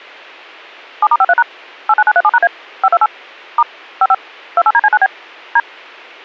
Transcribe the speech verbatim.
(no speech)